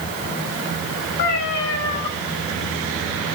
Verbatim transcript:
(no speech)